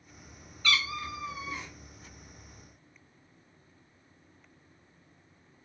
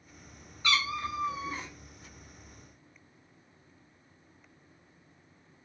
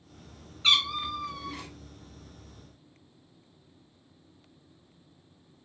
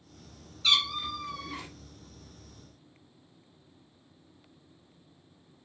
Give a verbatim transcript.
(no speech)